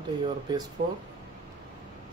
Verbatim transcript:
to your P S four.